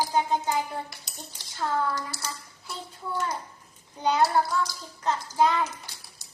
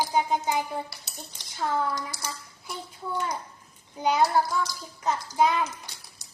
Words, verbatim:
จะกระจายตัวจิ๊กซอว์นะคะให้ทั่วแล้วเราก็พลิกกลับด้าน